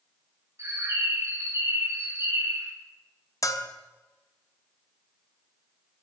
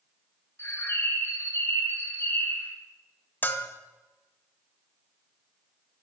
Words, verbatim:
(no speech)